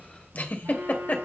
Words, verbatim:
(no speech)